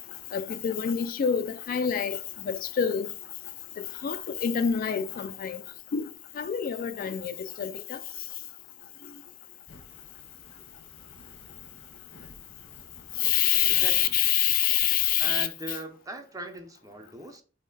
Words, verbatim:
Uh, people only show the highlights, but still, it's hard to internalize sometimes. Have you ever done a digital detox? Exactly. And uh, I've tried in small dose.